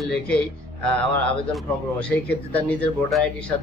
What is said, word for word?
রেখেই আমার আবেদন ফর্ম করবো। সেই ক্ষেত্রে তার নিজের ভোটার আইডির সাথে